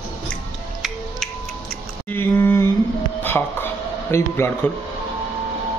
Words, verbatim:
Park, ay blood code.